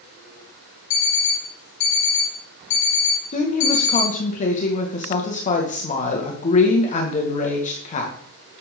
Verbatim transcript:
Whom he was contemplating with a satisfied smile, a green and enraged cat.